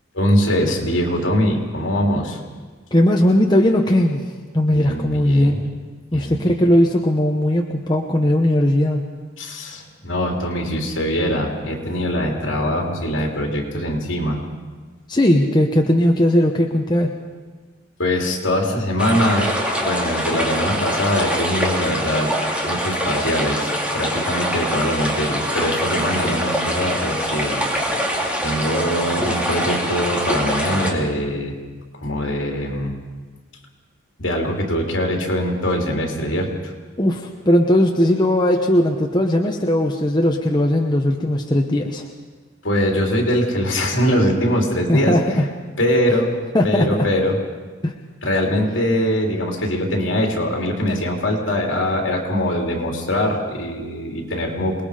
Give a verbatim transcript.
Entonces, viejo Tommy, ¿cómo vamos? ¿Qué más, Juanmita? ¿Bien o qué? No me dirá Bien, como bien. bien. ¿Usted cree que lo he visto como muy ocupado con esa universidad? No, Tommy, si usted viera, he tenido la de trabajos y la de proyectos encima. Sí, ¿qué, qué ha tenido que hacer o qué? Cuente a ver. Pues toda esta semana, bueno, desde la semana pasada he tenido, la verdad, muchos parciales, prácticamente todas las materias, pero esta semana no me las pasado para estudiar. Tengo un proyecto para mañana de, como de, mm, de algo que tuve que haber hecho en todo el semestre, ¿cierto? Uf, pero entonces usted sí lo ha hecho durante todo el semestre o usted es de los que lo hacen los últimos tres días. Pues yo soy del que los hace en los últimos tres días, pero, pero, pero, realmente, digamos que sí lo tenía hecho. A mí lo que me hacían falta era, era como demostrar y, y tener como